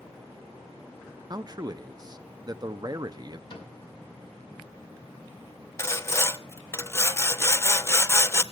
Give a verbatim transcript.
How true it is that the rarity of